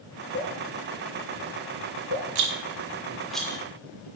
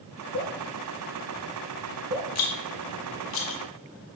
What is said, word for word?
(no speech)